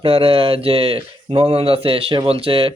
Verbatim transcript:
আপনার যে ননদ আছে সে বলছে